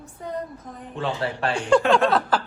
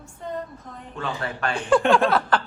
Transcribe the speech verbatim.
ซึ่งคอยกูลองใจไป